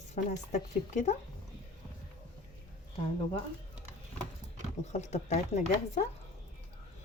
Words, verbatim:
فانا هستكفي بكده. تعالوا بقى الخلطه بتاعتنا جاهزه.